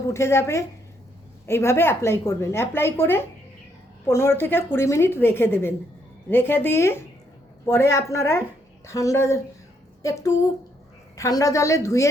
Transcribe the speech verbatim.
উঠে যাবে। এইভাবে অ্যাপ্লাই করবেন। অ্যাপ্লাই করে পনেরো থেকে কুড়ি মিনিট রেখে দেবেন। রেখে দিয়ে পরে আপনারা ঠান্ডা একটু ঠান্ডা জলে ধুয়ে